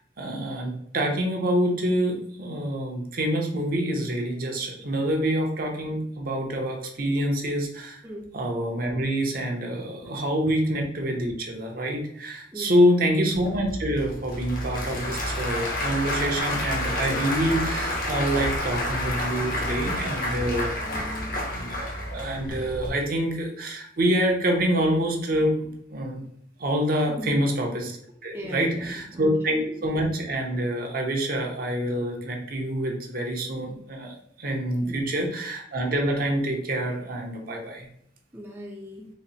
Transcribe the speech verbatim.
Uh, talking about uh, um famous movie is really just another way of talking about our experiences, Hmm. our memories, and uh, how we connect with each other, right? Yeah. So, thank you so much uh, for being part of this uh, conversation, and I really uh, like talking with you today. And uh, and uh, I think we are covering almost uh, um, all the famous topics, Yeah, right? yeah. So thank you so much, and uh, I wish uh, I will connect to you with very soon uh, in future. Until the time, take care and bye bye. Bye.